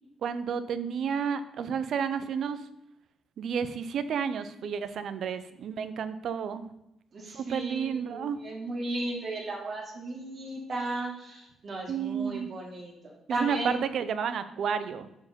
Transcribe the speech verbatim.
Cuando tenía, o sea, serán hace unos diecisiete años fui a San Andrés. Y me encantó. Súper lindo. Sí, es muy lindo y el agua azulita. No, es muy Sí. bonito. Es una parte También, que llamaban acuario.